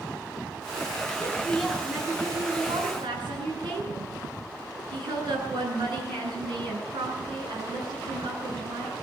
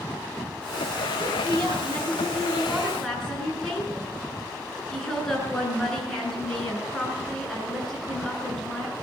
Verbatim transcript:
Yeah, maybe we can do water class and you think. He held up one muddy hand to me and promptly I lifted him up in my